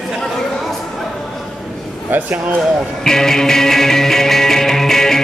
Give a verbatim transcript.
Ah, c'est un orange.